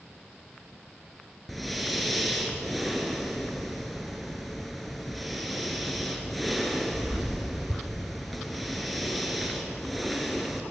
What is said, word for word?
(no speech)